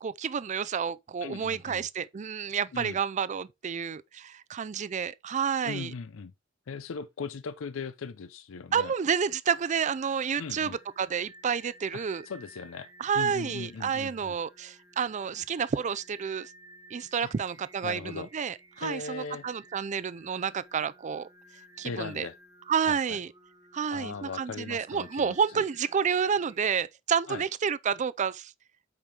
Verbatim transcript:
こう気分の良さをこうんうんう思い返しん。て、うーん、やっぱりうん。頑張ろうっていう感じで、はうんうんうい。ん。え、それはご自宅でやってるですよあ、ね？もう全然自宅であのうんうん。YouTube とかでいっぱい出てあ、るそうですよね。うんうんうんうんはい、ああいううん。のをあの好きなフォローしてるインストラクあ、ターの方がいるなるほど。ので、へはい、そのえ。方のチャンネルの中からこう気分で選んで。はいはい。はい、はい、ああ、な分かります、感じで、もうその気もうほんとに持ち。自己流なので、ちゃんとはい。できてるかどうかす